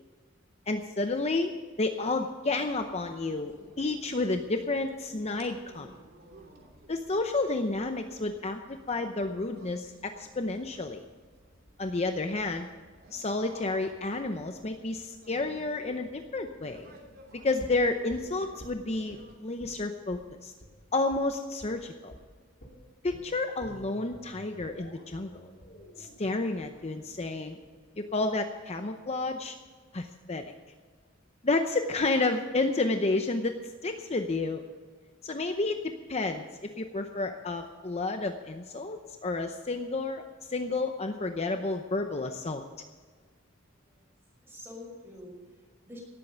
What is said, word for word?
And suddenly, they all gang up on you, each with a different snide comment. The social dynamics would amplify the rudeness exponentially. On the other hand, solitary animals might be scarier in a different way because their insults would be laser focused, almost surgical. Picture a lone tiger in the jungle, staring at you and saying, "You call that camouflage? Pathetic." That's a kind of intimidation that sticks with you. So maybe it depends if you prefer a flood of insults or a single, single unforgettable verbal assault.